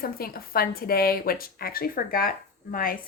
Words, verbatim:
something fun today, which I actually forgot my